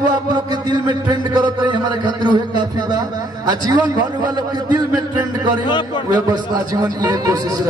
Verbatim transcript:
आप लोग के दिल में ट्रेंड करो तो हमारे खातिर हुए काफी बा। आजीवन भर वालों के दिल में ट्रेंड करी वे बस आजीवन ये कोशिश।